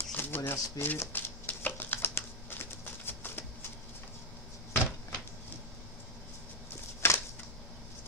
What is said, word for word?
So what else, Spirit?